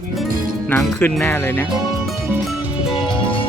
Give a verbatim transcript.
น้ำขึ้นแน่เลยเนี่ย